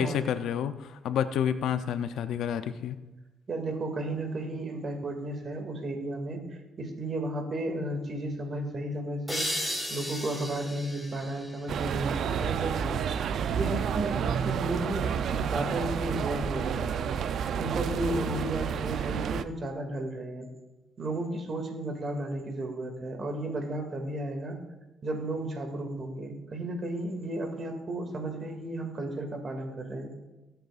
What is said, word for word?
ऐसे कर रहे हो? अब बच्चों की पाँच साल में शादी करा रही है। यार देखो, कहीं ना कहीं बैकवर्डनेस है उस एरिया में, इसलिए वहाँ पे अ, चीजें समय सही समय से लोगों को अखबार नहीं मिल पा रहा है, समझ में नहीं आ पा रहा है। तो ये है कि आपकी जिंदगी ज्यादा इसमें इन्वॉल्व हो रहे हैं। इन सब जो इंडिया में तरीके कुछ ज्यादा ढल रहे हैं। लोगों की सोच में बदलाव लाने की जरूरत है, और ये बदलाव तभी आएगा जब लोग जागरूक होंगे। कहीं ना कहीं ये अपने आप को समझ रहे हैं कि ये हम कल्चर का पालन कर रहे हैं।